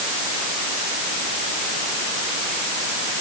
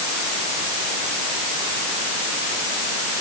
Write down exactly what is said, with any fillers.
(no speech)